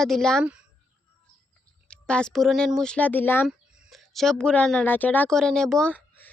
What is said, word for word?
দিলাম, পাঁচফোড়নের মশলা দিলাম, সবগুলা নাড়াচাড়া করে নেব।